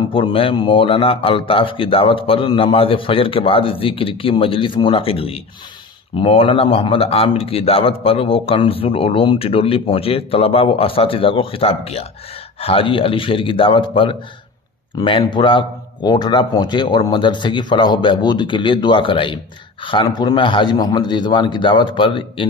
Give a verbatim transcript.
कानपुर में मौलाना अल्ताफ की दावत पर नमाज फजर के बाद जिक्र की मजलिस मुनाकिद हुई। मौलाना मोहम्मद आमिर की दावत पर वो कंजुल उलूम टिडोली पहुंचे, तलबा व असातिज़ा को खिताब किया। हाजी अली शेर की दावत पर मैनपुरा कोटरा पहुंचे और मदरसे की फलाह बहबूद के लिए दुआ कराई। खानपुर में हाजी मोहम्मद रिजवान की दावत पर